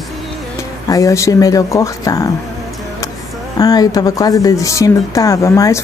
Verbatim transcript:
Aí eu achei melhor cortar. Ah, eu tava quase desistindo, tava, mas